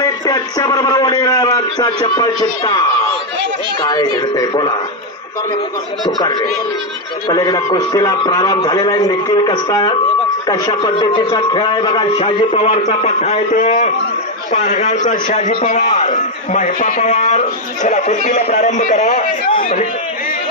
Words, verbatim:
त्याच्या बरोबर वडीलरावांचा चप्पल चित्ता काय घडते बोला पुकारले पलीकडे कुस्तीला प्रारंभ झालेला आहे निखिल कस्ता कशा पद्धतीचा खेळ आहे बघा शहाजी पवारचा पठ्ठा आहे ते पारगावचा शहाजी पवार महिपा पवार चला कुस्तीला प्रारंभ करा